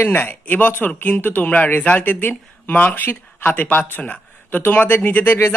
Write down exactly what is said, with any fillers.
ন্যায় এবছর কিন্তু তোমরা রেজাল্টের দিন মার্কশিট হাতে পাচ্ছ না। তো তোমাদের নিজেদের রেজাল্ট